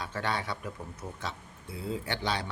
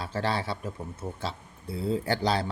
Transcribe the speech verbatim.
ก็ได้ครับเดี๋ยวผมโทรกลับหรือแอดไลน์มา